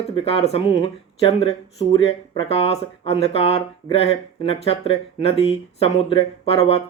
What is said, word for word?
विकार समूह चंद्र, सूर्य, प्रकाश, अंधकार, ग्रह, नक्षत्र, नदी, समुद्र, पर्वत,